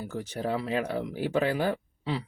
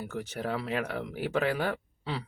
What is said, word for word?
ഗോചരം ഈ പറയുന്ന ഉം